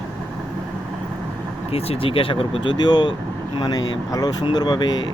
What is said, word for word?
কিছু জিজ্ঞাসা করব, যদিও মানে ভালো সুন্দরভাবে